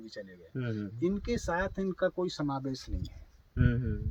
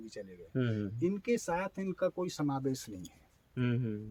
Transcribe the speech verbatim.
चले गए, इनके साथ इनका कोई समावेश नहीं है।